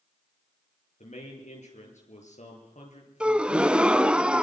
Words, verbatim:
The main entrance was some hundred feet up.